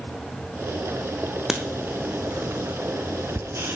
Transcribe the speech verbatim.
(no speech)